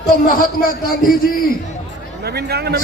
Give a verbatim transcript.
तो महात्मा गांधी जी